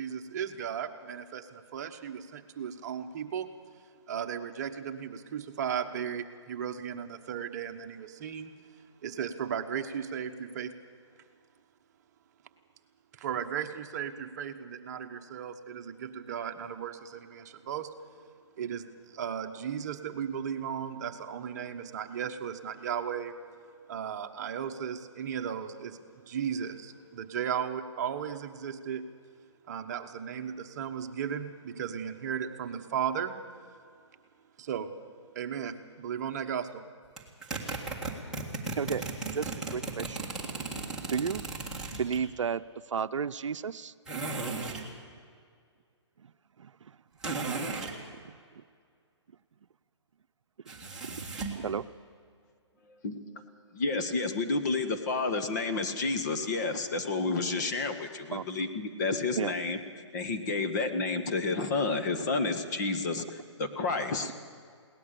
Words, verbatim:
Jesus is God, manifest in the flesh. He was sent to his own people. Uh, they rejected him. He was crucified, buried. He rose again on the third day, and then he was seen. It says, for by grace you saved through faith. For by grace you saved through faith, and that not of yourselves. It is a gift of God, not of works, as any man should boast. It is uh, Jesus that we believe on. That's the only name. It's not Yeshua. It's not Yahweh, uh, Iosis, any of those. It's Jesus. The J always existed. Um, that was the name that the Son was given because he inherited from the Father. So, amen. Believe on that gospel. Okay, just a quick question. Do you believe that the Father is Jesus? Hello? Yes, yes, we do believe the Father's name is Jesus. Yes, that's what we was just sharing with you. We believe that's his yeah. name, and he gave that name to his Son. His Son is Jesus the Christ.